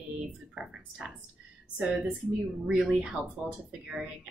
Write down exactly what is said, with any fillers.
a food preference test. So this can be really helpful to figuring